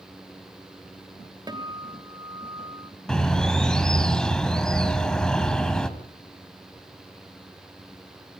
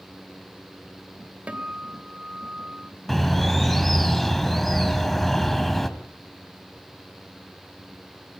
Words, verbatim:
(no speech)